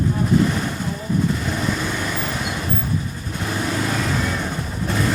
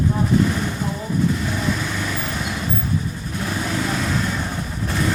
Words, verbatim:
(no speech)